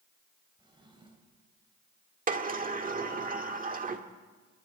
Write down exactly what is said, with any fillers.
(no speech)